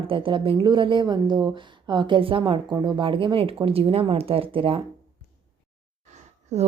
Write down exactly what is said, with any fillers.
ಮಾಡ್ತಾ ಇರ್ತೀರ, ಬೆಂಗಳೂರಲ್ಲೇ ಒಂದು ಕೆಲಸ ಮಾಡಿಕೊಂಡು ಬಾಡಿಗೆ ಮನೆ ಇಟ್ಕೊಂಡು ಜೀವನ ಮಾಡ್ತಾ ಇರ್ತೀರ. ಸೊ